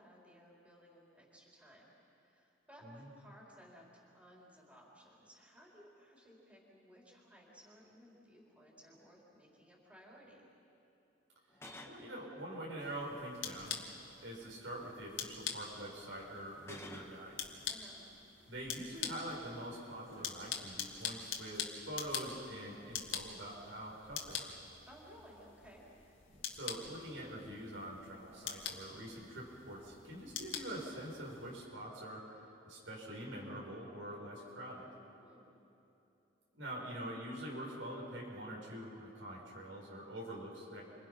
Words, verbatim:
at the end of building with extra time. But with Hmm. parks that have tons of options, how do you actually pick which hikes or even viewpoints are worth making a priority? You know, one way to narrow things down is to start with the official park website or visitor guide. Uh huh. They usually highlight the most popular hikes and viewpoints with photos and info about how tough they are. Oh, really? Okay. So, looking at reviews on travel sites or recent trip reports can just give you a sense of which spots are especially memorable or less crowded. Hmm. Now, you know, it usually works well to pick one or two iconic trails or overlooks that